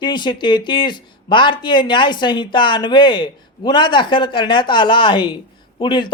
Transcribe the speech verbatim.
तीनशे तेहतीस भारतीय न्याय संहिता अन्वये गुन्हा दाखल करण्यात आला आहे. पुढील